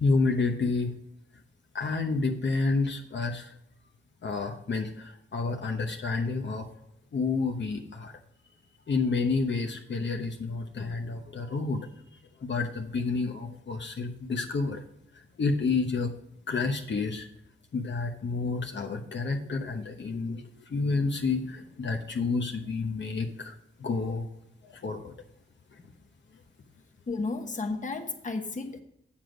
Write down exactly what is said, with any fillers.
humidity, and depends us uh, means our understanding of who we are. In many ways, failure is not the end of the road, but the beginning of a self-discovery. It is a crisis that molds our character and the influence that choose we make go forward. You know, sometimes I sit